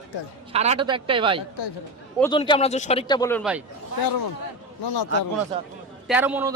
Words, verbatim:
সাড়ে আটে তো একটাই ভাই। ওজন কেমন আছে সঠিকটা বলবেন ভাই? তেরো মন। না না তেরো মন।